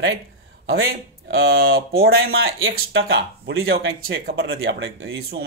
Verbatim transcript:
Right. हवे पहोळाईमां x टका भूली जाओ कंईक छे खबर नथी आपणे ए शुं